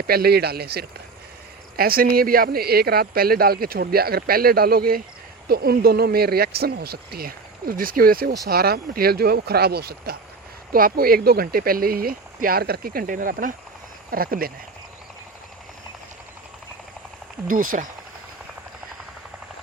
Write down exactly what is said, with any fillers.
पहले ही डालें सिर्फ। ऐसे नहीं है भी आपने एक रात पहले डाल के छोड़ दिया, अगर पहले डालोगे तो उन दोनों में रिएक्शन हो सकती है, जिसकी वजह से वो सारा मटेरियल जो है वो ख़राब हो सकता है। तो आपको एक दो घंटे पहले ही ये तैयार करके कंटेनर अपना रख देना है। दूसरा,